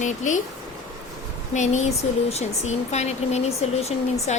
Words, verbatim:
infinitely many solutions. Infinitely many solution means